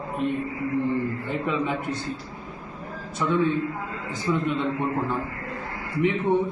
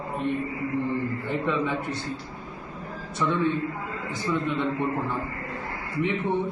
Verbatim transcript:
ఈ IPL match చూసి చదువుని విస్మరించాలని కోరుకుంటున్నాను. మీకు